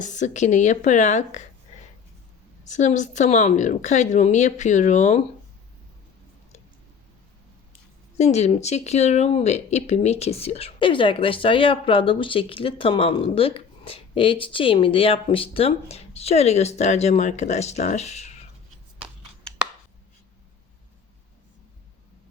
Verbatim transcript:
sık iğne yaparak sıramızı tamamlıyorum. Kaydırmamı yapıyorum. Zincirimi çekiyorum ve ipimi kesiyorum. Evet arkadaşlar, yaprağı da bu şekilde tamamladık. E, çiçeğimi de yapmıştım. Şöyle göstereceğim arkadaşlar.